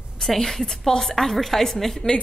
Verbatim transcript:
saying it's false advertisement makes